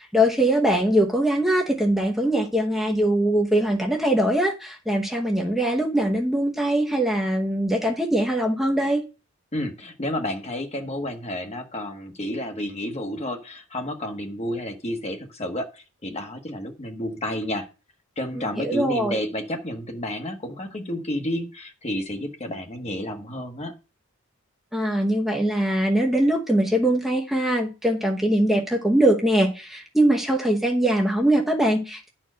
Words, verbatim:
Đôi khi á bạn, dù cố gắng á, thì tình bạn vẫn nhạt dần à, dù vì hoàn cảnh nó thay đổi á. Làm sao mà nhận ra lúc nào nên buông tay hay là để cảm thấy nhẹ lòng hơn đây? Ừm, nếu mà bạn thấy cái mối quan hệ nó còn chỉ là vì nghĩa vụ thôi, hông có còn niềm vui hay là chia sẻ thực sự á, thì đó chính là lúc nên buông tay nha. Trân Mình trọng cái hiểu kỷ niệm rồi. đẹp và chấp nhận tình bạn á, cũng có cái chu kỳ riêng thì sẽ giúp cho bạn nó nhẹ lòng hơn á. À, như vậy là nếu đến lúc thì mình sẽ buông tay ha, trân trọng kỷ niệm đẹp thôi cũng được nè. Nhưng mà sau thời gian dài mà hổng gặp á bạn,